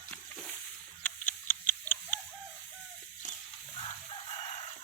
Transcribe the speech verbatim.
(no speech)